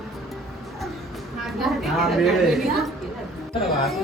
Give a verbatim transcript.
हा